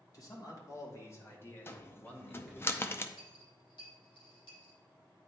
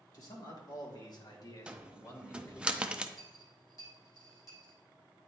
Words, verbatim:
To sum up all these ideas in one thing,